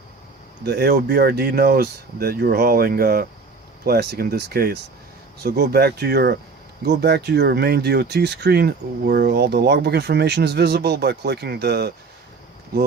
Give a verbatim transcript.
the A O B R D knows that you're hauling uh, plastic in this case. So go back to your go back to your main D O T screen where all the logbook information is visible by clicking the